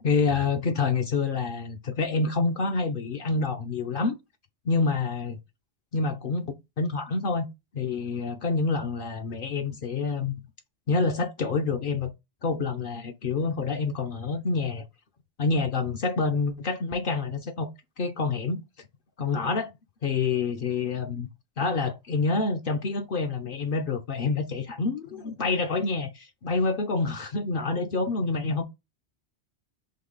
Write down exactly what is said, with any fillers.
Cái, a, cái thời ngày xưa là thực ra em không có hay bị ăn đòn nhiều lắm, nhưng mà nhưng mà cũng cũng thỉnh thoảng thôi. Thì, à, có những lần là mẹ em sẽ, ơ, nhớ là xách chổi rượt em, và có một lần là, kiểu, hồi đó em còn ở cái nhà ở nhà gần sát bên, cách mấy căn là nó sẽ có một cái con hẻm, con ngõ đó. Thì thì, ờm, đó là em nhớ trong ký ức của em là mẹ em đã rượt và em đã chạy thẳng bay ra khỏi nhà, bay qua cái con ngõ ngõ để trốn luôn, nhưng mà em hông